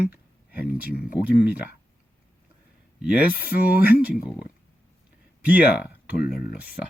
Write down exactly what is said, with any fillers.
행진곡입니다. 예수 행진곡은 비아 돌로로사